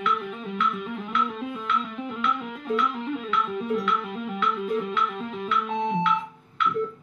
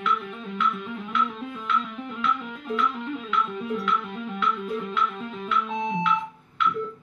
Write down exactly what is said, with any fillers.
(no speech)